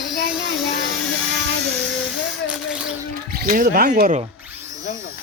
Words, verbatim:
ভাঙ বড়